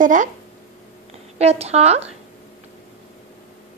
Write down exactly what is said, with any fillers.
Direct, real talk.